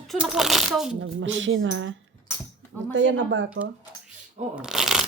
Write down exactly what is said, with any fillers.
Nakuha mo ito. Nag-machine ha. Magtaya na ba ako? Oo.